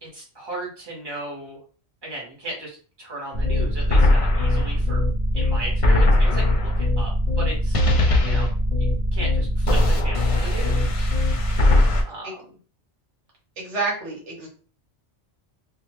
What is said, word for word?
it's hard to know. Again, you can't just turn on the news, at least not easily for, in my experience. I guess I can look it up, but it's, you know, you can't just flip the channel on the news. Um, Exactly.